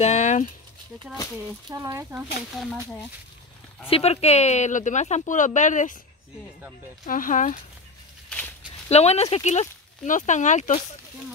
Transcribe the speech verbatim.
Yo creo que solo eso, vamos a buscar más allá. Sí, porque los demás están puros verdes. Sí, están verdes. Ajá. Lo bueno es que aquí los no están altos.